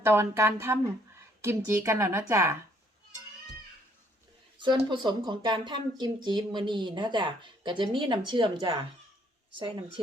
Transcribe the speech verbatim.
ตอนการทำกิมจิกันแล้วนะจ๊ะส่วนผสมของการทำกิมจิมื้อนี้นะจ๊ะก็จะมีน้ำเชื่อมจ้ะใส่น้ำเชื่อม